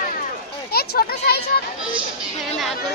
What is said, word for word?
ছোট সাইজ হবে।